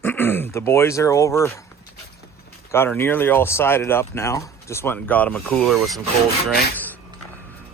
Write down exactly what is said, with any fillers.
The boys are over. Got her nearly all sided up now. Just went and got them a cooler with some cold drinks.